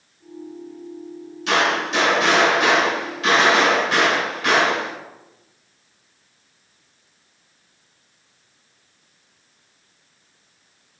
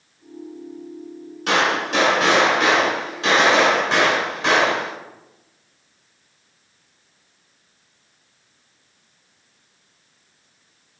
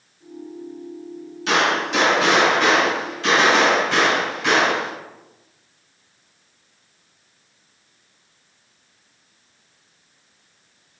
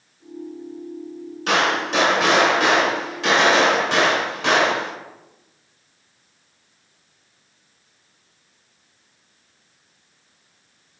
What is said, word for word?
(no speech)